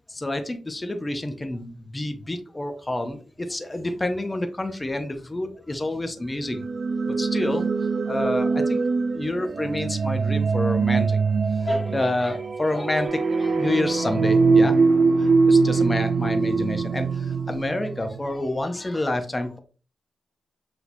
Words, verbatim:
So I think the celebration can be big or calm. It's uh, depending on the country, and the food is always amazing. But still, uh, I think Europe remains my dream for a romantic, uh, for a romantic New Year's someday. Yeah, it's just my my imagination. And America for a once in a lifetime